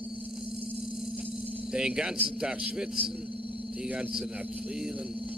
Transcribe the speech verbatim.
Den ganzen Tag schwitzen, die ganze Nacht frieren.